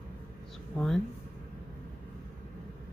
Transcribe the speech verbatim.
One,